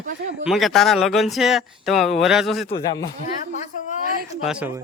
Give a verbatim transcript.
મને કે તારા લગન છે તો વરાજો છે તું જામ પાછો